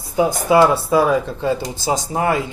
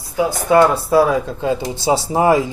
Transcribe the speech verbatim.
старая, старая какая-то вот сосна или